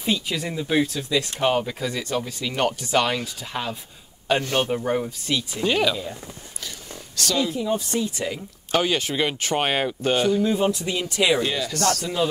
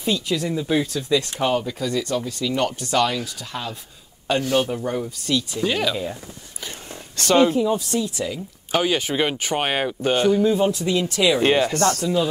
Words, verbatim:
features in the boot of this car because it's obviously not designed to have another row of seating yeah. in here. So, speaking of seating... Oh yeah, should we go and try out the... Shall we move on to the interior? Because yes. that's another...